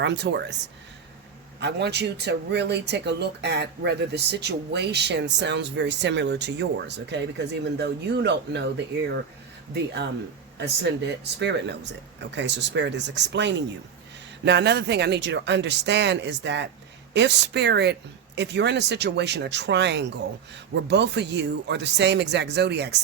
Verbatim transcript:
I'm Taurus. I want you to really take a look at whether the situation sounds very similar to yours, okay? Because even though you don't know, the air, the um, ascended spirit knows it, okay? So spirit is explaining you. Now, another thing I need you to understand is that if spirit, if you're in a situation, a triangle, where both of you are the same exact zodiac